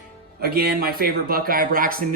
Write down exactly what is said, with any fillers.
Again, my favorite Buckeye, Braxton